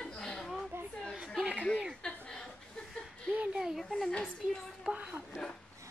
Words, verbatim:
Amanda, come here. Amanda, you're gonna miss beautiful Bob.